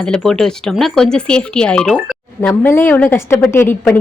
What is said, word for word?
அதில் போட்டு வச்சிட்டோம்னா கொஞ்சம் சேஃப்டி ஆயிரும். நம்மளே எவ்வளோ கஷ்டப்பட்டு எடிட் பண்ணி